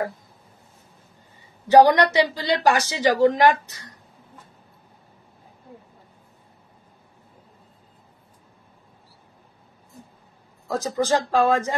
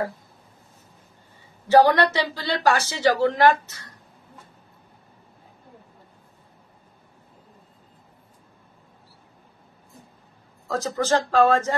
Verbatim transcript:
জগন্নাথ টেম্পলের পাশে জগন্নাথ আচ্ছা প্রসাদ পাওয়া যায়।